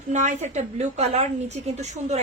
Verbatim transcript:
nice একটা blue colour, নিচে কিন্তু সুন্দর